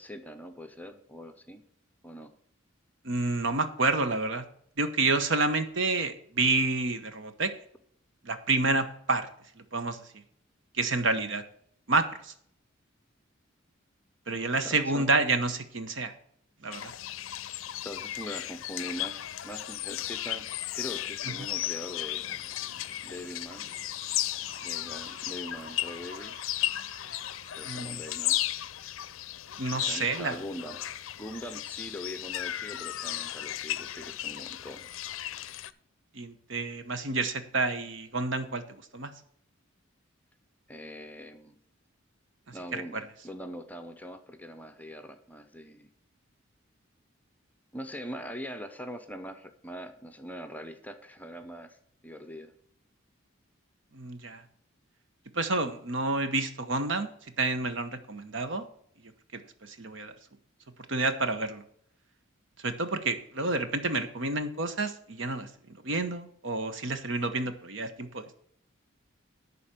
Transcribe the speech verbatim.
Z, ¿no? Puede ser, o algo así, ¿o no? No me acuerdo, la verdad. Digo que yo solamente vi de Robotech la primera parte, si lo podemos decir, que es en realidad Macros. Pero ya la Claro, yo, segunda ya no sé quién sea, la verdad. claro, yo siempre las confundí más, más Mazinger Z, creo que es el mismo creador de Devilman, de la- Devilman Crybaby, pero se llama Devilman. No O sea, no sé, está la... Gundam. Gundam sí lo vi cuando era chico, pero ya nunca lo sigo, yo sé que son un montón. Y de Mazinger Z y Gundam, ¿cuál te gustó más? Eh, Así no, que Gundam. recuerdes. Gundam me gustaba mucho más porque era más de guerra, más de... No sé, más, había, las armas eran más, re- más, no sé, no eran realistas, pero eran más divertidas. Mm, Ya. Yo por eso no he visto Gundam, sí también me lo han recomendado y yo creo que después sí le voy a dar su, su oportunidad para verlo. Sobre todo porque luego de repente me recomiendan cosas y ya no las termino viendo, o sí las termino viendo, pero ya el tiempo